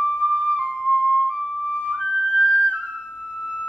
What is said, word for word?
(no speech)